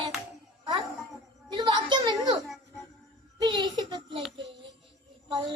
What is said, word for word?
మీరు వాక్యం ఎందుకు మీరు చేసి పెట్టలయితే